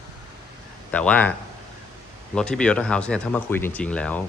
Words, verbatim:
แต่ว่ารถที่ Bioauto House เนี่ยถ้ามาคุยจริงๆแล้ว